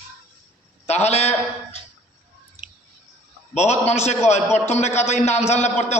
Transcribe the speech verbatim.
তাহলে বহুত মানুষে কয় প্রথম রেখা তো ইন্না আনজালনা পড়তে